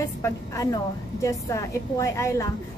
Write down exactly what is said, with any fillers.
Pag ano, just uh, F Y I lang,